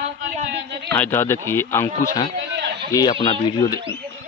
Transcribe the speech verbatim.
आज देखिए अंकुश है, ये अपना वीडियो